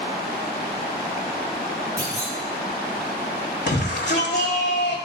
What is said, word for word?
(no speech)